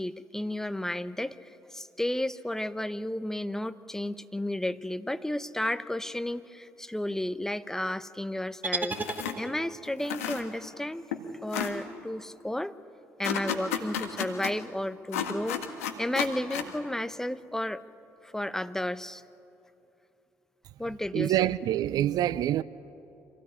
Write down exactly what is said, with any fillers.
in your mind that stays forever. You may not change immediately, but you start questioning slowly, like asking yourself, am I studying to understand or to score? Am I working to survive or to grow? Am I living for myself or for others? What did you say? Exactly, exactly. You know,